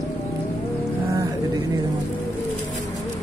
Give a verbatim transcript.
Ah, jadi ini teman.